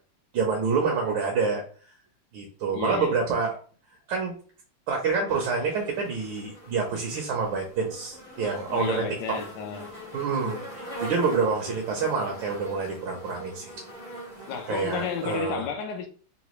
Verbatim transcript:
Zaman dulu memang udah ada, gitu. Iya Malah iya. beberapa kan terakhir kan perusahaan ini kan kita di diakuisisi sama ByteDance yang Oh iya, owner-nya TikTok. ByteDance, heeh. Hmm, jujur beberapa fasilitasnya malah kayak udah mulai dikurang-kurangin sih. Lah kok Kayak bukannya bukannya eh ditambah kan habis